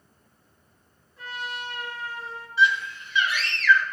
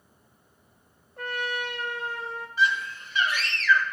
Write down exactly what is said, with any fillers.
(no speech)